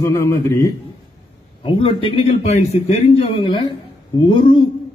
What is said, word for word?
சொன்ன மாதிரி அவ்வளவு டெக்னிக்கல் பாயிண்ட்ஸ் தெரிஞ்சவங்களை ஒரு